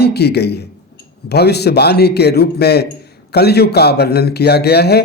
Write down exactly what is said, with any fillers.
की गई है। भविष्यवाणी के रूप में कलयुग का वर्णन किया गया है।